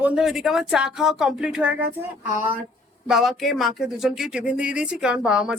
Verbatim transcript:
বন্ধুরা এদিকে আমার চা খাওয়া কমপ্লিট হয়ে গেছে আর বাবাকে মাকে দুজনকেই টিফিন দিয়ে দিয়েছি, কারণ বাবা মা